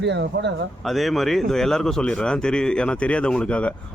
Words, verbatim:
அதே மாதிரி இதோ எல்லாருக்கும் சொல்லிடுறேன், தெரிய ஏன்னா தெரியாதவங்களுக்காக.